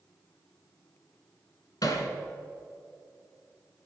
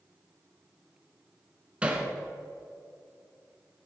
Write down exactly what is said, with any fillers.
(no speech)